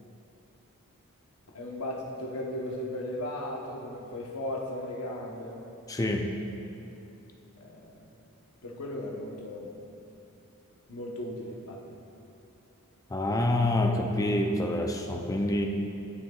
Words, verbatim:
È un battito cardiaco sempre elevato, poi forza, non è grande. Sì. Eh, per quello è molto, molto utile, infatti. Ah, ho capito adesso, quindi